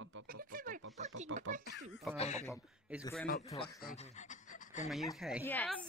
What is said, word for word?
Oh, okay. Is Grandma, Grandma U K? Yes.